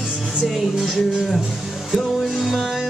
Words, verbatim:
Danger going my